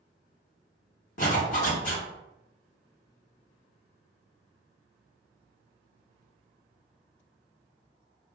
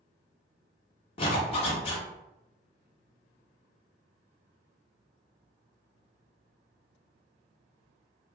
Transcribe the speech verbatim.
(no speech)